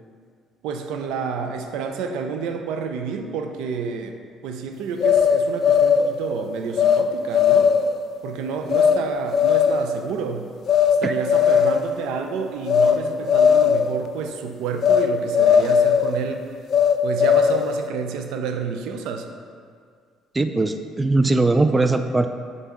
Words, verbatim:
pues con la esperanza de que algún día lo pueda revivir, porque pues siento yo que es, es una cuestión un poquito medio psicótica, ¿no? Porque no, no está, no es nada seguro. Estarías aferrándote a algo y no respetando a lo mejor pues su cuerpo y lo que se debería hacer con él, pues ya basado más en creencias tal vez religiosas. Sí, pues si lo vemos por esa parte